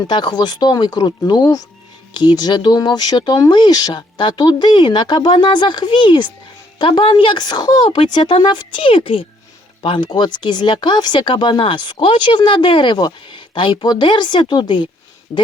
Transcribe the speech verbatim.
так хвостом і крутнув. Кіт же думав, що то миша, та туди, на кабана за хвіст. Кабан як схопиться та навтіки. Пан Коцький злякався кабана, скочив на дерево та й подерся туди,